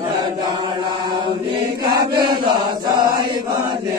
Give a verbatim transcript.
Dala ni kabela sai